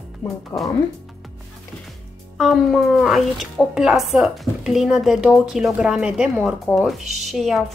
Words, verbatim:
mâncăm. Am aici o plasă plină de două kilograme de morcovi și au